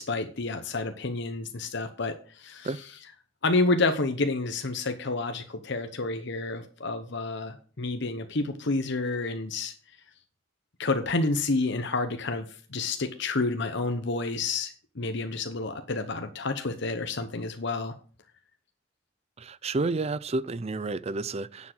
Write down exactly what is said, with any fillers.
despite the outside opinions and stuff. But I mean, we're definitely getting into some psychological territory here of, of uh, me being a people pleaser and codependency, and hard to kind of just stick true to my own voice. Maybe I'm just a little a bit of out of touch with it or something as well. Sure, yeah, absolutely, and you're right. That is a